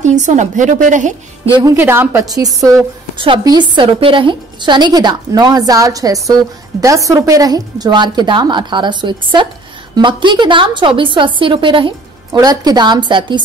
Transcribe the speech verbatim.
तीन सौ नब्बे रूपये रहे। गेहूं के दाम पच्चीस सौ छब्बीस रूपये रहे। चने के दाम नौ हजार छह सौ दस रूपये रहे। ज्वार के दाम अठारह सौ इकसठ। मक्की के दाम चौबीस सौ अस्सी रूपये रहे। उड़द के दाम सैंतीस